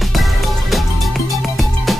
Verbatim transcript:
(no speech)